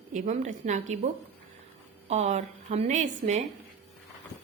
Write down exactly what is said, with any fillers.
एवं रचना की बुक और हमने इसमें